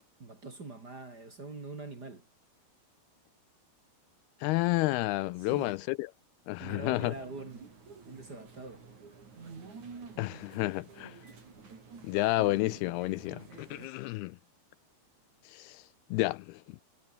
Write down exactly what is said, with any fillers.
Mató a su mamá, o sea, un, un animal. Ah, broma, ¿en Sí, serio? pero era un, un desadaptado. Ya, buenísima, buenísima. Ya.